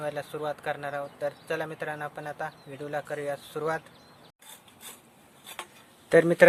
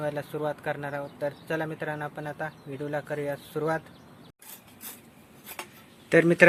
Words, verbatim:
व्हायला सुरुवात करणार आहोत। तर चला मित्रांनो, आपण आता व्हिडिओला करूया सुरुवात। तर मित्र